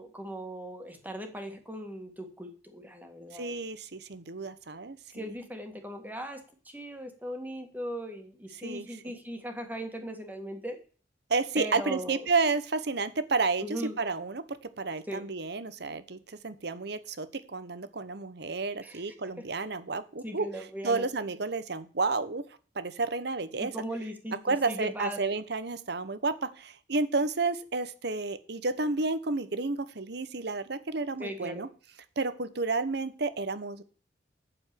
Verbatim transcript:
como estar de pareja con tu cultura, la verdad. Sí, sí, sin duda, ¿sabes? Sí, es Sí. diferente, como que, ah, está chido, está bonito, y, y sí, Sí, sí. jiji, jajaja, internacionalmente, Eh, sí, al principio pero es fascinante para ellos y ujú, para uno, porque para él sí, también, o sea, él se sentía muy exótico andando con una mujer así, colombiana, guau, sí, ujú. Todos los colombiano. amigos le decían: "Guau, uf, parece reina de ¿Y belleza". cómo lo Me hiciste? acuerdo, Sí, qué hace hace padre. veinte años estaba muy guapa. Y entonces, este, y yo también con mi gringo feliz, y la verdad que él era muy Sí, claro. bueno, pero culturalmente éramos